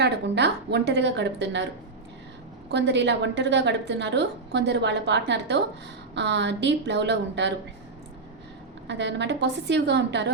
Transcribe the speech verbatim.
ఆడకుండా ఒంటరిగా గడుపుతున్నారు. కొందరు ఇలా ఒంటరిగా గడుపుతున్నారు, కొందరు వాళ్ళ పార్ట్నర్తో డీప్ లవ్లో ఉంటారు. అదనమాట, పొసెసివ్గా ఉంటారు.